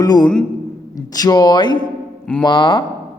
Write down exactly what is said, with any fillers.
বলুন জয় মা